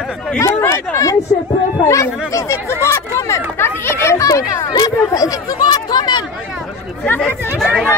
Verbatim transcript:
Jag ska pröva. Lass sie zu Wort kommen! Lass ihn immer! Lass sie zu Wort kommen! Lass ihn immer!